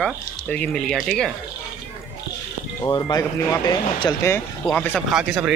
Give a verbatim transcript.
देखिए मिल गया, ठीक है। और बाइक अपनी वहाँ पे है, चलते हैं। तो वहाँ पे सब खा के सब